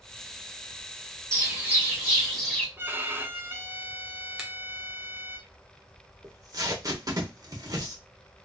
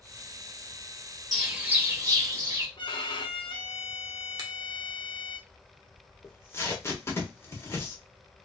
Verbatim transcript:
(no speech)